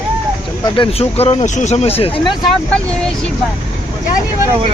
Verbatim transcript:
ચંપાબેન શું કરો ને શું સમસ્યા છે? અમે શાકભાજી વેચી બા ચાલી વર્ષ